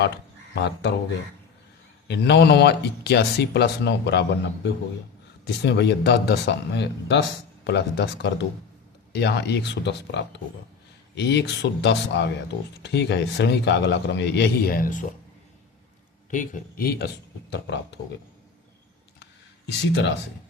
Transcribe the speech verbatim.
आठ बहत्तर हो गया। नौ नवा इक्यासी प्लस नौ बराबर नब्बे हो गया। तो इसमें भैया दस दस में दस प्लस दस कर दो, यहाँ एक सौ दस प्राप्त होगा। एक सौ दस आ गया दोस्त, ठीक है। श्रेणी का अगला क्रम यही है आंसर, ठीक है। ये उत्तर प्राप्त हो गया। इसी तरह से